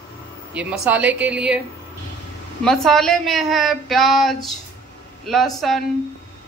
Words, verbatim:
ये मसाले के लिए, मसाले में है प्याज, लहसुन,